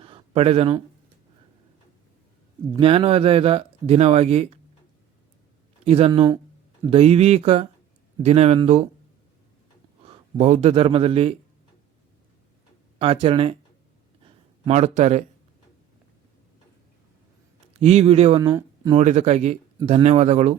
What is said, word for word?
ಪಡೆದನು. ಜ್ಞಾನೋದಯದ ದಿನವಾಗಿ ಇದನ್ನು ದೈವಿಕ ದಿನವೆಂದು ಬೌದ್ಧ ಧರ್ಮದಲ್ಲಿ ಆಚರಣೆ ಮಾಡುತ್ತಾರೆ. ಈ ವಿಡಿಯೋವನ್ನು ನೋಡಿದ್ದಕ್ಕಾಗಿ ಧನ್ಯವಾದಗಳು.